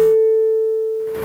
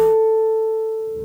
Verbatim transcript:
(no speech)